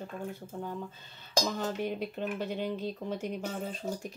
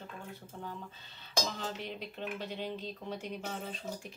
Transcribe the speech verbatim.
पवन सुत नाम महावीर विक्रम बजरंगी कुमति निवारो सुमति